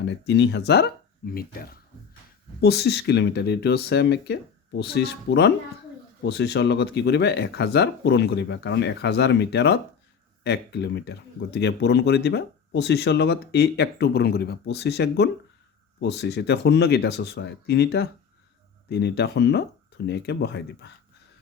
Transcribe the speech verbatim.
মানে তিনি হাজার মিটার। পঁচিশ কিলোমিটার এইটো সেম একে পঁচিশ পূরণ পঁচিশৰ লগত কি কৰিবা এক হাজাৰ পূৰণ কৰিবা কাৰণ এক হাজাৰ মিটাৰত এক কিলোমিটাৰ গতিকে পূৰণ কৰি দিবা পঁচিশৰ লগত এই একটো পূৰণ কৰিবা পঁচিশ এক গুণ পঁচিশ এতিয়া শূন্য কেইটা আছে চোৱা তিনিটা তিনিটা শূন্য ধুনীয়াকৈ বহাই দিবা।